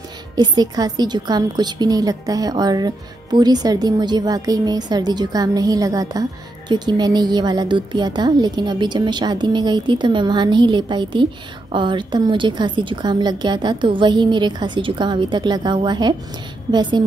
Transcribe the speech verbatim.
इससे खांसी जुकाम कुछ भी नहीं लगता है। और पूरी सर्दी मुझे वाकई में सर्दी जुकाम नहीं लगा था क्योंकि मैंने ये वाला दूध पिया था। लेकिन अभी जब मैं शादी में गई थी तो मैं वहाँ नहीं ले पाई थी और तब मुझे खांसी जुकाम लग गया था, तो वही मेरे खांसी जुकाम अभी तक लगा हुआ है। वैसे